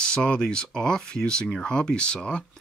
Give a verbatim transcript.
saw these off using your hobby saw.